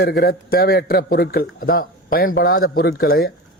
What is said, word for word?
இருக்கிற தேவையற்ற பொருட்கள், அதான் பயன்படாத பொருட்களை